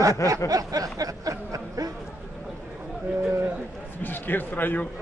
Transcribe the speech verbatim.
В мешке в строю.